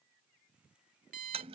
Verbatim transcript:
(no speech)